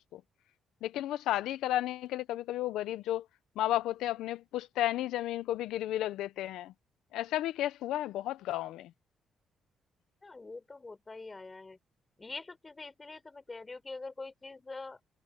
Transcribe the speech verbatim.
उसको। लेकिन वो शादी कराने के लिए कभी कभी वो गरीब जो माँ बाप होते हैं अपने पुश्तैनी जमीन को भी गिरवी रख देते हैं। ऐसा भी केस हुआ है बहुत गांव में। हाँ, ये तो होता ही आया है। ये सब चीजें इसीलिए तो मैं कह रही हूँ कि अगर कोई चीज